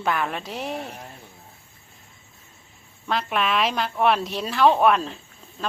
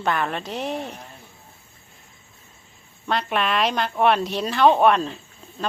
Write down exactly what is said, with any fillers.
บ่าวแล้วเด้มักหลายมักอ่อนเห็นเฮาอ่อนน้